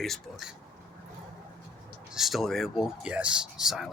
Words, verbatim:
Facebook. Is it still available? Yes. Silent.